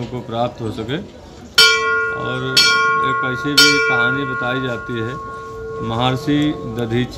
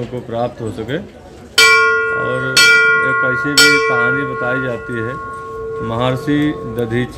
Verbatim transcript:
को प्राप्त हो सके। और एक ऐसी भी कहानी बताई जाती है, महर्षि दधीचि